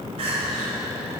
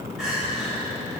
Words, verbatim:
(no speech)